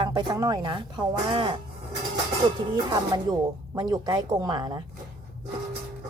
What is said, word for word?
ตั้งไปสักหน่อยนะเพราะว่าจุดที่พี่ทำมันอยู่มันอยู่ใกล้กรงหมานะ